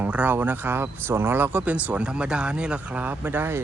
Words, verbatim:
ของเรานะครับสวนของเราก็เป็นสวนธรรมดานี่แหละครับไม่ได้